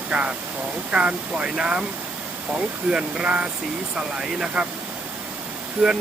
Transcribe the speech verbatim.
ากาศของการปล่อยน้ำของเขื่อนราศีสไลนะครับเขื่อน